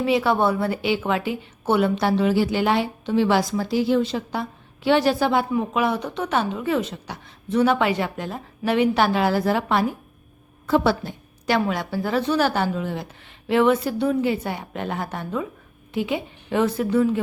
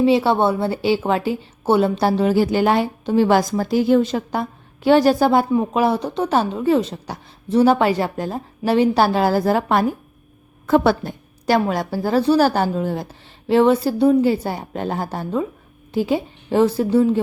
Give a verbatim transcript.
मी एका बाउलमध्ये एक वाटी कोलम तांदूळ घेतलेला आहे. तुम्ही बासमती घेऊ शकता किंवा ज्याचा भात मोकळा होतो तो तांदूळ घेऊ शकता. जुना पाहिजे आपल्याला, नवीन तांदळाला जरा पाणी खपत नाही, त्यामुळे आपण जरा जुना तांदूळ घेऊयात. व्यवस्थित धुवून घ्यायचा आहे आपल्याला हा तांदूळ. ठीक आहे, व्यवस्थित धुवून घेऊ.